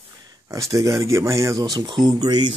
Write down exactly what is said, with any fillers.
I still got to get my hands on some cool grades